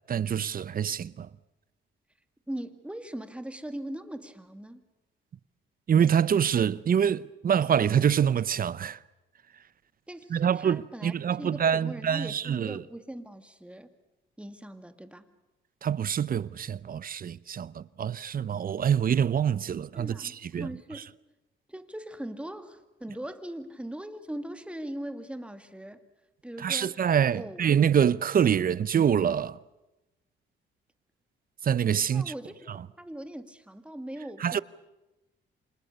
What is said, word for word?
但就是还行吧。你为什么它的设定会那么强呢？因为它就是因为漫画里它就是那么强，但是因为它不，它本来因为它不不是一个普通人，它单单也是被无是限宝石影响的，对吧？它不是被无限宝石影响的，啊，是吗？我哎，我有点忘记了它的是的，起源，好像是，不是？对，就是很多很多英很多英雄都是因为无限宝石，比如说他是在狗，被那个克里人救了，在那个星球那我就觉得上，他有点强到没有他就被